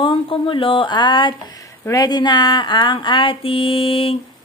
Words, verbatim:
kumulo at ready na ang ating